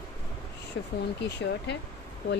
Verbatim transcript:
Chiffon की shirt है।